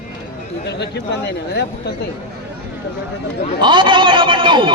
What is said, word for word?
ఆరవ రౌండ్